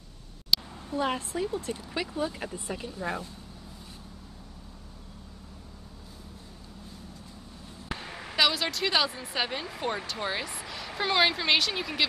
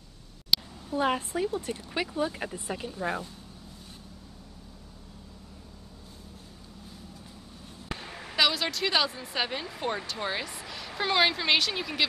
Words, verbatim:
Lastly, we'll take a quick look at the second row. That was our two thousand seven Ford Taurus. For more information, you can give